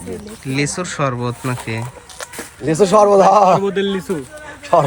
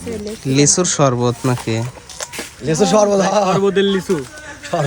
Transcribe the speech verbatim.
লিচুর শরবত নাকি? লিচু শরবত, শরবতের লিচু।